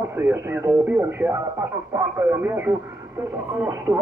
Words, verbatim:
Jest do obiłem się, ale patrząc pan pełen mierzu, to jest około stu